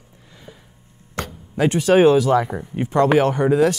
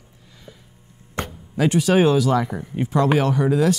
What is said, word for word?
Nitrocellulose lacquer. You've probably all heard of this.